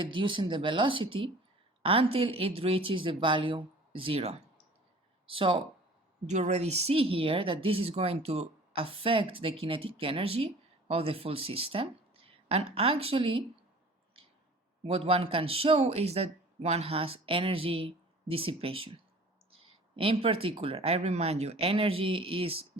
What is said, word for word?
reducing the velocity until it reaches the value zero. So you already see here that this is going to affect the kinetic energy of the full system. And actually, what one can show is that one has energy dissipation. In particular, I remind you, energy is